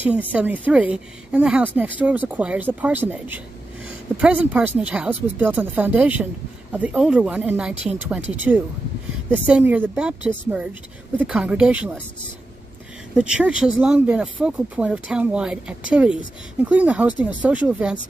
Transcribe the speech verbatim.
eighteen seventy-three, and the house next door was acquired as a parsonage. The present parsonage house was built on the foundation of the older one in nineteen twenty-two, the same year the Baptists merged with the Congregationalists. The church has long been a focal point of town-wide activities, including the hosting of social events